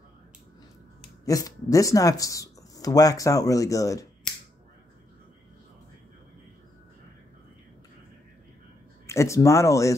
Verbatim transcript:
This, this knife thwacks out really good. Its model is